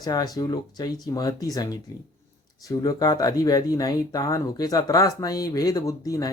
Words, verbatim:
शिवलोकच्याईची महती सांगितली. शिवलोकात आधी व्याधी नाही, तहान भुकेचा त्रास नाही, भेद बुद्धी नाही.